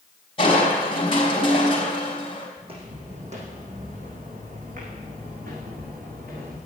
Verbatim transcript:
(no speech)